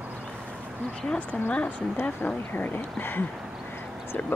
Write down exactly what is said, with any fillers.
Fast and Lassen definitely heard it.